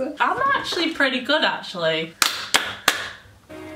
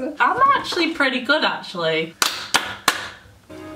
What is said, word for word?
I'm actually pretty good, actually.